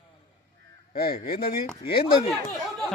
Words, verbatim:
ఏందది ఏందది